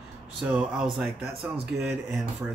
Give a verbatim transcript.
So I was like, that sounds good. And for